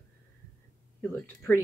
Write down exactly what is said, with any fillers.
He looked pretty